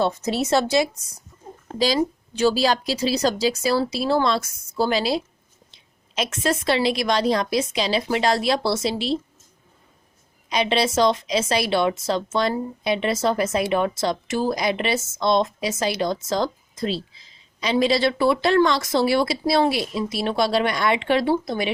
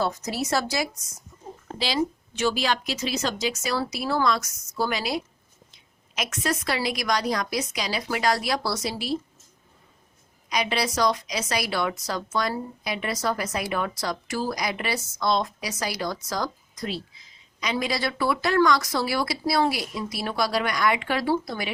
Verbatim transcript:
Of three subjects. Then जो भी आपके थ्री सब्जेक्ट्स हैं उन तीनों मार्क्स को मैंने एक्सेस करने के बाद यहाँ पे स्कैनएफ में डाल दिया। Percent D address of S I dot सब one, address of S I dot सब to, address of S I dot सब थ्री, एंड मेरा जो टोटल मार्क्स होंगे वो कितने होंगे, इन तीनों को अगर मैं ऐड कर दूं तो मेरे